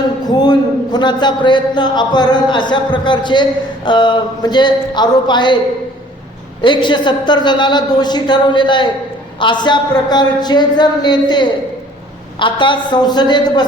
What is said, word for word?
खून खुनाचा प्रयत्न, अपहरण अशा प्रकारचे म्हणजे आरोप आहेत. एकशे सत्तर जणांना दोषी ठरवलेला आहे. अशा प्रकारचे जर नेते आता संसदेत बस